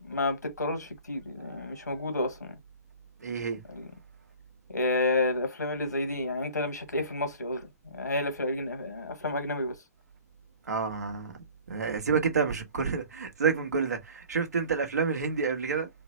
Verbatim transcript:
ما بتتكررش كتير يعني، مش موجودة اصلا يعني. ايه هي؟ آه، الافلام اللي زي دي يعني انت مش هتلاقيها في المصري قصدي، هي اللي في الأجن- افلام اجنبي بس. اه. سيبك انت مش كل سيبك من كل ده. شفت انت الافلام الهندي قبل كده؟